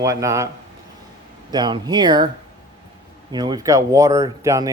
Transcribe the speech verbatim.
whatnot. Down here, you know, we've got water down the